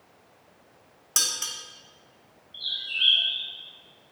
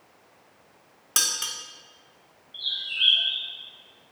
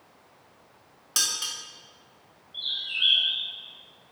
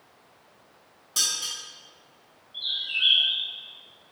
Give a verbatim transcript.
(no speech)